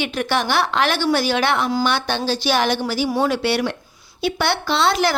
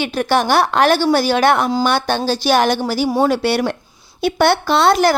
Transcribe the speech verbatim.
இருக்காங்க அழகுமதியோட அம்மா தங்கச்சி அழகுமதி மூணு பேருமே. இப்போ காரில்